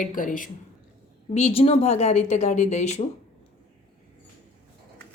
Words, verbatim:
Add કરીશું. બીજનો ભાગ આ રીતે કાઢી દઈશું.